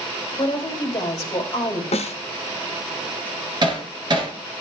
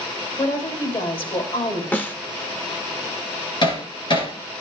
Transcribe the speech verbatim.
whatever he does will always